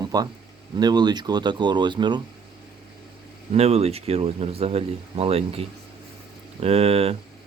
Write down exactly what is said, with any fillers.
Лампа невеличкого такого розміру. Невеличкий розмір взагалі, маленький. Е,